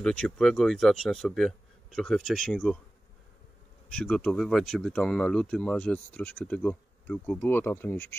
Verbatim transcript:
do ciepłego i zacznę sobie trochę wcześniej go przygotowywać, żeby tam na luty, marzec troszkę tego pyłku było. Tamten już